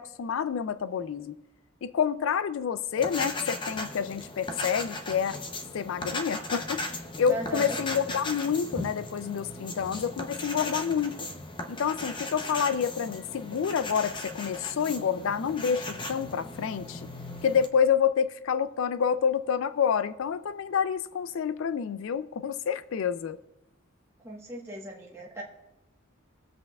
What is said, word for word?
acostumado ao meu metabolismo. E contrário de você, né, que você tem o que a gente persegue, que é ser magrinha, eu comecei a engordar muito, né, depois dos meus trinta anos, eu comecei a engordar muito. Então, assim, o que eu falaria pra mim? Segura agora que você começou a engordar, não deixe tão pra frente, porque depois eu vou ter que ficar lutando igual eu tô lutando agora. Então, eu também daria esse conselho pra mim, viu? Com certeza. Com certeza, amiga.